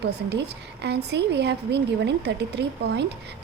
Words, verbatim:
percentage, and C we have been given in thirty-three point